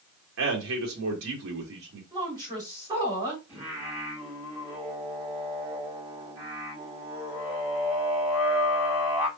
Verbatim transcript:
and hate us more deeply with each new Montresor?